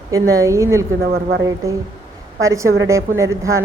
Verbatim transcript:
എന്ന് ഈ നിൽക്കുന്നവർ പറയട്ടെ. മരിച്ചവരുടെ പുനരുദ്ധാനം